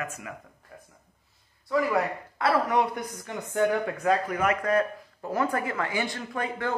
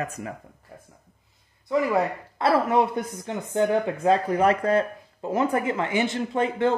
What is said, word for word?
That's nothing. That's nothing. So anyway, I don't know if this is going to set up exactly like that, but once I get my engine plate built,